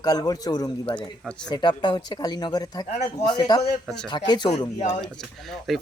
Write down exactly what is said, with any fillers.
কালবর চৌরঙ্গি বাজার। আচ্ছা। সেটআপটা হচ্ছে কালীনগরে থাকে, সেটআপ থাকে চৌরঙ্গি বাজার। আচ্ছা। এই